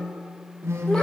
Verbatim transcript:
(no speech)